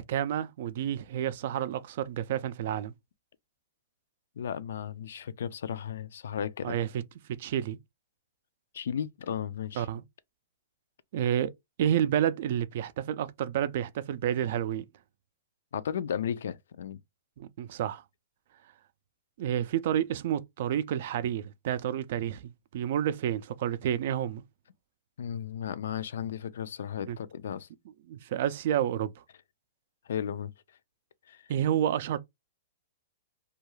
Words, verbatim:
اتاكاما، ودي هي الصحراء الأكثر جفافا في العالم. لا، ما عنديش فكرة بصراحة، يعني الصحراء اه الكلام. هي في في تشيلي. تشيلي، اه ماشي. اه ايه إيه البلد اللي بيحتفل أكتر بلد بيحتفل بعيد الهالوين؟ اعتقد امريكا يعني. م- صح. إيه في طريق اسمه طريق الحرير، ده طريق تاريخي بيمر فين في قارتين، ايه هم؟ مم، لا، ما عادش عندي فكرة الصراحة ايه الطريق ده اصلا. في آسيا وأوروبا. حلو. ايه هو أشهر